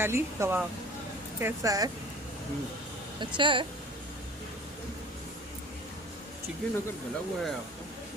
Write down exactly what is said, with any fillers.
अली कबाब कैसा है? अच्छा है। चिकन अगर गला हुआ है आपका